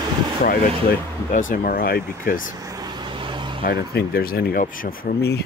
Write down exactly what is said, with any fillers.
privately does M R I because I don't think there's any option for me